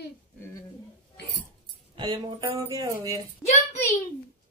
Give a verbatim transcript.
अरे मोटा हो गया हो गया। जंपिंग